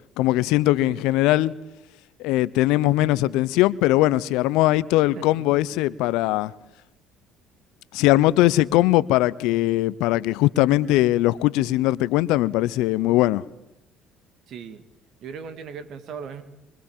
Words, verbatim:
Como que siento que en general eh, tenemos menos atención, pero bueno, si armó ahí todo el combo ese para... Si armó todo ese combo para que, para que justamente lo escuches sin darte cuenta, me parece muy bueno. Sí, yo creo que uno tiene que haber pensado lo mismo.